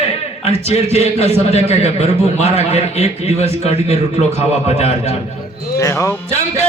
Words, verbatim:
અને ચેરથી એક શબ્દ કહે કે પ્રભુ મારા ઘેર એક દિવસ કડીને રોટલો ખાવા પધારજો. જય હો.